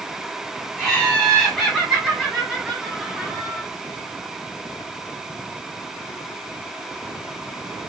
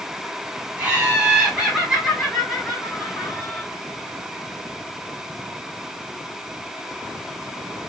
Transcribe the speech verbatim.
(no speech)